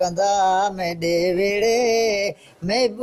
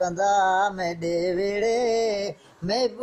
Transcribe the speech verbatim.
कंदा मैं डेविड़े मैं